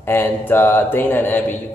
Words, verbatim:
And uh, Dana and Abby, you